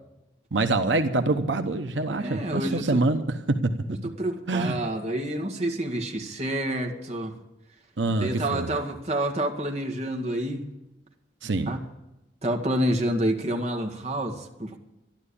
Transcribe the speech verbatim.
Mais alegre? Tá preocupado hoje? Relaxa, é, hoje sua semana. Eu estou preocupado, aí não sei se investir certo. Ah, eu tava, tava, tava, tava planejando aí, Sim. tá? Tava planejando aí criar uma lan house